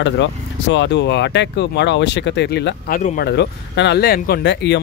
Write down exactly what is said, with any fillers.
ಮಾಡಿದ್ರು. ಸೊ ಅದು ಅಟ್ಯಾಕ್ ಮಾಡೋ ಅವಶ್ಯಕತೆ ಇರಲಿಲ್ಲ, ಆದರೂ ಮಾಡಿದ್ರು. ನಾನು ಅಲ್ಲೇ ಅಂದ್ಕೊಂಡೆ ಈ